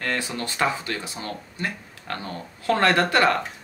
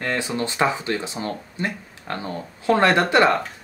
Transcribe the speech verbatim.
えー、そのスタッフというかそのねあの本来だったら